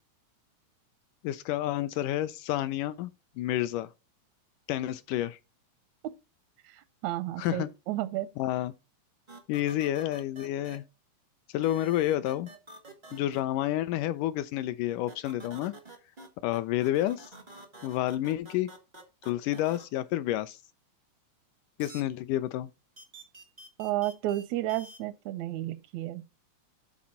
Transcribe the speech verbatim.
इसका आंसर है Sania Mirza, tennis player. हाँ हाँ, सही जवाब है। हाँ, इजी है, इजी है। चलो मेरे को ये बताओ, जो रामायण है वो किसने लिखी है? ऑप्शन देता हूँ मैं। अ, वेद व्यास, वाल्मीकि, तुलसीदास या फिर व्यास। किसने लिखी है बताओ? और तुलसीदास ने तो नहीं लिखी है।